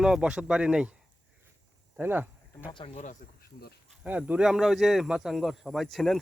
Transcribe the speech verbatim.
কোনো বসত বাড়ি নেই, তাই না? মাচাঙ্গর আছে খুব সুন্দর। হ্যাঁ, দূরে আমরা ওই যে মাচাঙ্গর সবাই চেনেন,